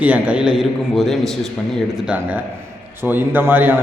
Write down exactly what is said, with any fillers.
என் கையில் இருக்கும்போதே மிஸ்யூஸ் பண்ணி எடுத்துட்டாங்க. ஸோ இந்த மாதிரியான